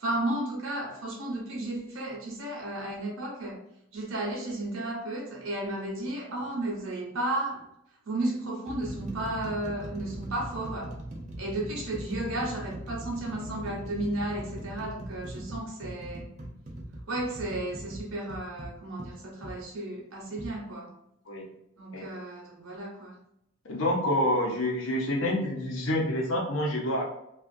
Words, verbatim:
Enfin, moi, en tout cas, franchement, depuis que j'ai fait, tu sais, euh, à une époque, j'étais allée chez une thérapeute et elle m'avait dit, oh, mais vous avez pas, vos muscles profonds ne sont pas, euh, ne sont pas forts. Et depuis que je fais du yoga, j'arrête pas de sentir ma sangle abdominale, et cetera. Donc, euh, je sens que c'est, ouais, que c'est, c'est super, euh, comment dire, ça travaille su- assez bien, quoi. Oui. Donc, Euh, euh, donc voilà, quoi. Donc, euh, je, je, c'était une discussion intéressante. Moi, je dois